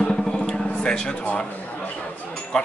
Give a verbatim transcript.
Fascia Talk